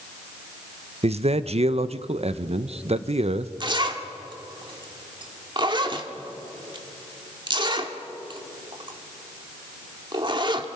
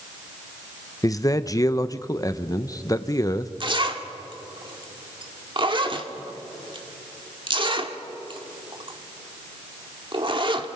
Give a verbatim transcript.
Is there geological evidence that the Earth